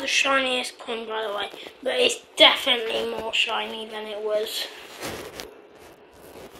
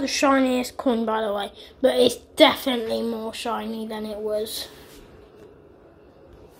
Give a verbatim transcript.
The shiniest coin, by the way, but it's definitely more shiny than it was.